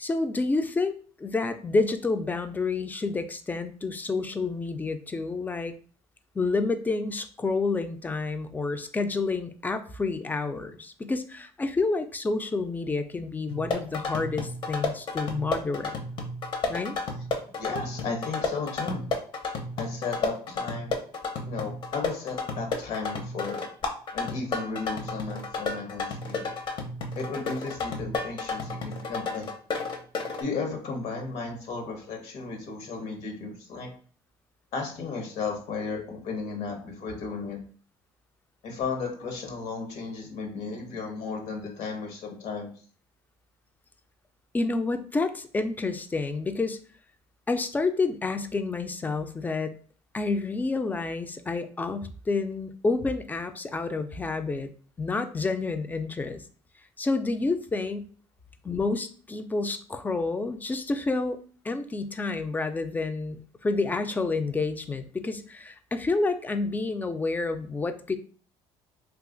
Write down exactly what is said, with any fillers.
So, do you think that digital boundary should extend to social media too, like limiting scrolling time or scheduling app free hours? Because I feel like social media can be one of the hardest things to moderate, right? Yes, I think so too. I set up time. No, I will set up time for and even remove someone from my newsfeed. It reduces the temptation significantly. Do you ever combine mindful reflection with social media use, like asking yourself why you're opening an app before doing it? I found that question alone changes my behavior more than the timer sometimes. You know what? That's interesting because I've started asking myself that. I realize I often open apps out of habit, not genuine interest. So, do you think most people scroll just to fill empty time rather than for the actual engagement? Because I feel like I'm being aware of what could